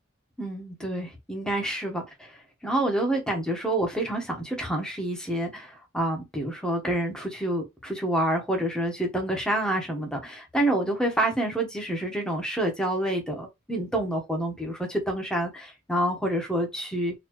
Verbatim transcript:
嗯，对，应该是吧。然后我就会感觉说我非常想去尝试一些，啊，比如说跟人出去出去玩儿，或者是去登个山啊什么的。但是我就会发现说，即使是这种社交类的运动的活动，比如说去登山，然后或者说去